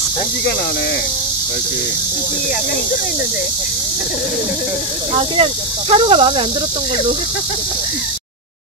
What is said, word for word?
공기가 나네. 역시. 이게 약간 힘들어했는데. 아 그냥 하루가 마음에 안 들었던 걸로.